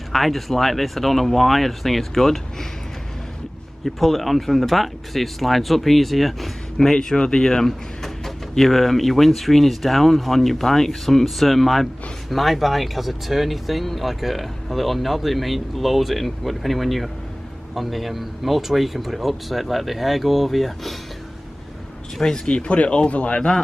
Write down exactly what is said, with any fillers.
I just like this, I don't know why, I just think it's good. You pull it on from the back because it slides up easier. Make sure the um, your um, your windscreen is down on your bike. Some certain my my bike has a turny thing, like a, a little knob that may lowers it in. Depending when you're on the um, motorway, you can put it up so it let the air go over you. So basically, you put it over like that.